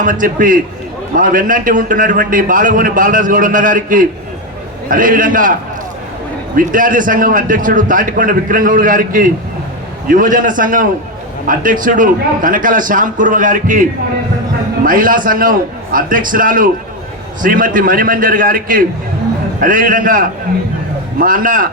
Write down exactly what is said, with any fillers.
అని చెప్పి మా వెన్నంటి ఉంటున్నటువంటి బాలగోని బాలరాజు గౌడన్న గారికి, అదేవిధంగా విద్యార్థి సంఘం అధ్యక్షుడు తాటికొండ విక్రమ్ గౌడ్ గారికి, యువజన సంఘం అధ్యక్షుడు కనకల శ్యామ్ కుర్మ గారికి, మహిళా సంఘం అధ్యక్షురాలు శ్రీమతి మణిమంజరి గారికి, అదేవిధంగా మా అన్న